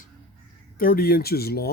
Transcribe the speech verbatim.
thirty inches long.